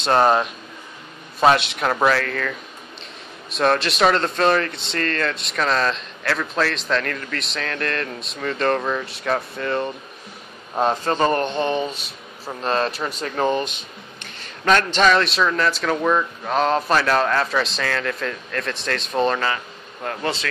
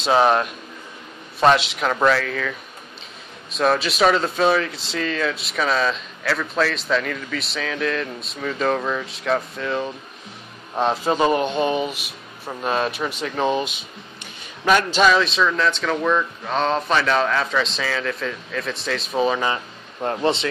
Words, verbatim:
Uh, flash is kind of bright here. So just started the filler. You can see uh, just kind of every place that needed to be sanded and smoothed over just got filled. Uh, filled the little holes from the turn signals. I'm not entirely certain that's going to work. I'll find out after I sand if it if it stays full or not, but we'll see.